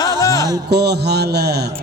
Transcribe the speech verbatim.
ನಾಲ್ಕು ಹಾಲ